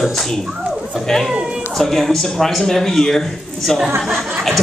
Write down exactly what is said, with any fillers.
thirteen. Okay? So again, we surprise them every year. So I